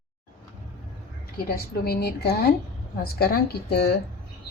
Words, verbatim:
Okey, dah sepuluh minit kan. Nah, sekarang kita